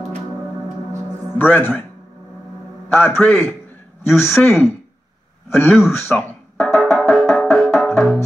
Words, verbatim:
Brethren, I pray you sing a new song.